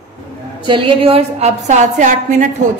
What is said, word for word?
चलिए व्यूअर्स, अब सात से आठ मिनट हो